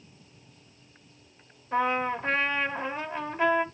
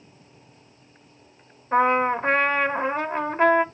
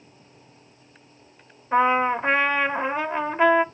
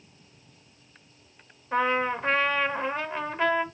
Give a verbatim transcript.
(no speech)